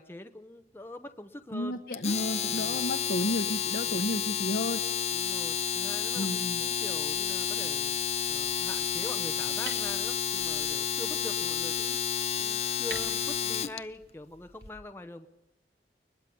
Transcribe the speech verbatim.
Chế nó cũng đỡ mất công sức Ừm, nó hơn. tiện hơn, cũng đỡ mất tốn nhiều chi đỡ tốn nhiều chi phí hơn. Đúng rồi, thứ hai nữa là mình Ừm. cũng, kiểu như nà, có thể, ờ, hạn chế mọi người xả rác ra nữa. Khi mà, kiểu, chưa vứt được thì mọi người cũng, ưm, chưa vứt đi ngay, kiểu, mọi người không mang ra ngoài đường.